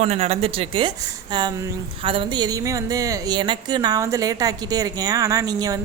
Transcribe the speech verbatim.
ஒன்று நடந்துகிட்ருக்கு. அதை வந்து எதையுமே வந்து எனக்கு நான் வந்து லேட் ஆக்கிட்டே இருக்கேன். ஆனால் நீங்கள் வந்து